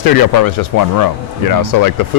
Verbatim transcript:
Studio apartment is just one room, you know, so like the food